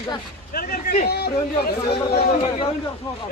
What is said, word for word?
Gel gel gel.